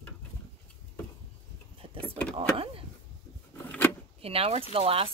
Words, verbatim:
Put this one on. Okay, now we're to the last